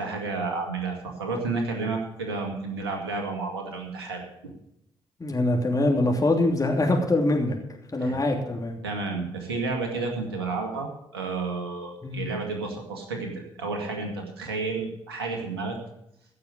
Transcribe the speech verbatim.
حاجة أعملها، فقررت إن أنا أكلمك وكده ممكن نلعب لعبة مع بعض لو أنت حابب. انا تمام، انا فاضي وزهقان اكتر منك، فانا معاك تمام. تمام، في لعبة كده كنت بلعبها. آه هي مم. اللعبة دي بسيطة بسيطة جدا. أول حاجة أنت بتتخيل حاجة في دماغك،